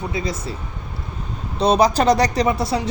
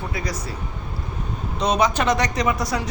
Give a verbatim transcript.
ফুটে গেছে। তো বাচ্চাটা দেখতে পারতেছেন